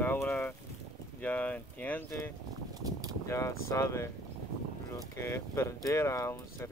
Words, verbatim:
Ahora ya entiende, ya sabe lo que es perder a un ser